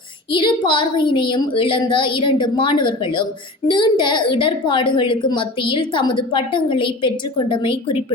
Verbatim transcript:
இரு பார்வையினையும் இழந்த இரண்டு மாணவர்களும் நீண்ட இடர்பாடுகளுக்கு மத்தியில் தமது பட்டங்களை பெற்றுக்கொண்டமை குறிப்பிட